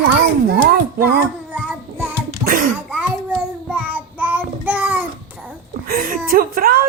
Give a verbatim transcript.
Це правда?